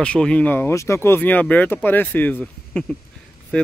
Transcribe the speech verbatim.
Cachorrinho lá, onde tem a cozinha aberta aparece Isa.